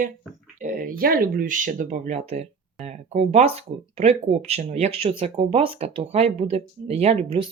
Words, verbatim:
Я люблю ще додати ковбаску прикопчену. Якщо це ковбаска, то хай буде, я люблю